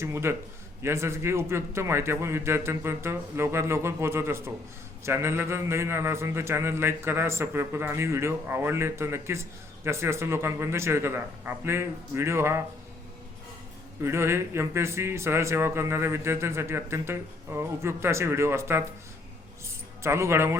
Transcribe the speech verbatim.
मुदत यासाठी उपयुक्त माहिती आपण विद्यार्थ्यांपर्यंत लवकरात लवकर पोहोचवत असतो. चॅनलला जर नवीन आला असेल तर चॅनल लाईक करा, सबस्क्राईब करा आणि व्हिडिओ आवडले तर नक्कीच जास्तीत जास्त लोकांपर्यंत शेअर करा. आपले व्हिडिओ हा व्हिडिओ हे एम पी एस सी सरळ सेवा करणाऱ्या विद्यार्थ्यांसाठी अत्यंत उपयुक्त असे व्हिडिओ असतात. चालू घडामोडी